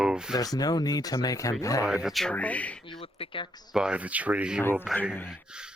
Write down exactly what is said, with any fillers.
There's no need to make him pay. By the tree. By the tree he will pay.